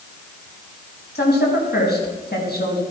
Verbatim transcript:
Some Supper first, said the soldier.